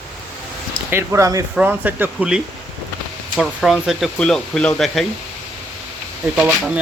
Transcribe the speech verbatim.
এরপর আমি ফ্রন্ট সাইডটা খুলি, ফ্রন্ট সাইডটা খুলেও খুলেও দেখাই। এই কভারটা আমি